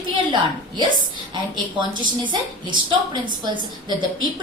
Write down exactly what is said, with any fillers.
P L learned? Yes. And a constitution is a list of principles that the people